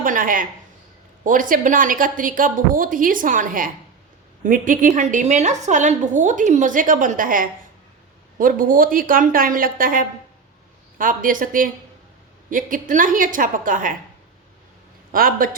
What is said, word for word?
बना है और इसे बनाने का तरीका बहुत ही आसान है। मिट्टी की हांडी में ना सालन बहुत ही मज़े का बनता है और बहुत ही कम टाइम लगता है। आप देख सकते हैं ये कितना ही अच्छा पका है। आप बच्चों